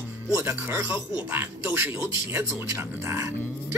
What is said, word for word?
我的壳和护板都是由铁组成的。